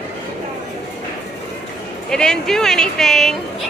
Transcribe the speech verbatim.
It didn't do anything.